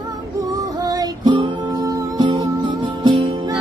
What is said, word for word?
(no speech)